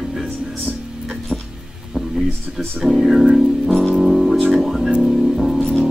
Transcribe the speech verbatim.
business. Who needs to disappear? Which one?